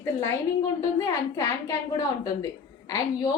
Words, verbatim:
lining ఉంటుంది and can can కూడా ఉంటుంది అండ్ యో